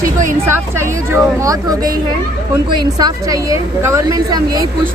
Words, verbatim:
किसी को इंसाफ चाहिए, जो मौत हो गई है उनको इंसाफ चाहिए। गवर्नमेंट से हम यही पूछ